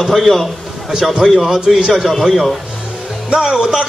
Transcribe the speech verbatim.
朋友，小朋友啊，注意一下小朋友。那我大概。